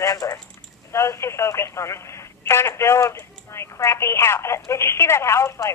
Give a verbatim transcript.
November. So I was too focused on trying to build my crappy house. Did you see that house, like,